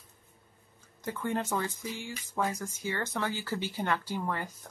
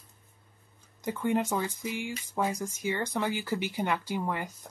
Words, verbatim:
The Queen of Swords, please. Why is this here? Some of you could be connecting with